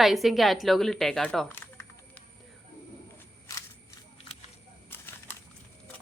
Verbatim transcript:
പ്രൈസും കാറ്റലോഗിൽ ഇട്ടേക്കാം കേട്ടോ.